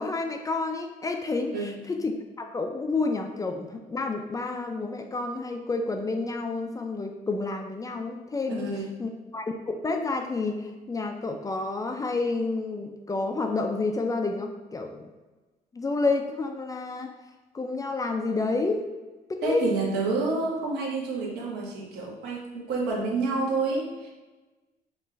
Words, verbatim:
hai mẹ con ấy. Ê thế Ừ. thế chính là cậu cũng vui nhở, kiểu ba bố ba bố mẹ con hay quây quần bên nhau xong rồi cùng làm với nhau ấy. Thế Ừ. ngoài vụ Tết ra thì nhà cậu có hay có hoạt động gì cho gia đình không, kiểu du lịch hoặc là cùng nhau làm gì đấy, Tết picnic. thì nhà tớ không hay đi du lịch đâu, mà chỉ kiểu quay quây quần bên nhau thôi ý.